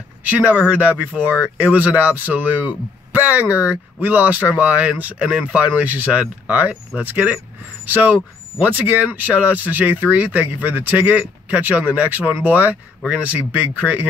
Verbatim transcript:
She never heard that before. It was an absolute banger. We lost our minds, and then finally she said, all right, let's get it. So once again, shout outs to J three. Thank you for the ticket. Catch you on the next one, boy. We're gonna see Big Crit here.